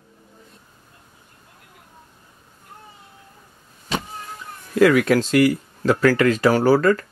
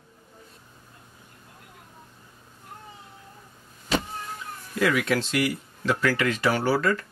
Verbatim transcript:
Here we can see the printer is downloaded.